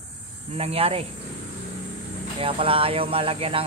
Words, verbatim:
nangyari. Kaya pala ayaw malagyan ng